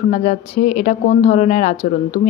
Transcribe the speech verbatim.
শোনা যাচ্ছে, এটা কোন ধরনের আচরণ? তুমি